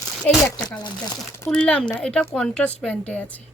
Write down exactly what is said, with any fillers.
এই একটা কালার দেখো, খুললাম না, এটা কন্ট্রাস্ট প্যান্টে আছে।